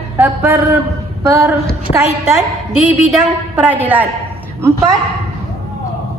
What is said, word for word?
per, berkaitan di bidang peradilan. Empat,